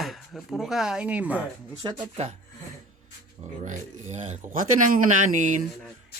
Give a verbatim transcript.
Puro ka ingay mo. Shut up ka. Alright. Yan. Kukuha tayo ng kananin.